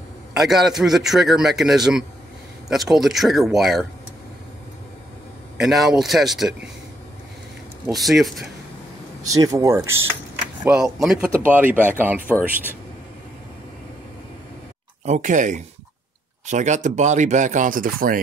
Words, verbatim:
I got it through the trigger mechanism. That's called the trigger wire. And now we'll test it. We'll see if see if it works. Well, let me put the body back on first. Okay, so I got the body back onto the frame.